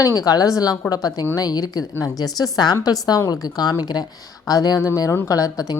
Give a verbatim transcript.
நீங்கள் கலர்ஸ் எல்லாம் கூட பார்த்திங்கன்னா இருக்குது. நான் ஜஸ்ட்டு சாம்பிள்ஸ் தான் உங்களுக்கு காமிக்கிறேன். அதிலே வந்து மெரூன் கலர் பார்த்திங்கன்னா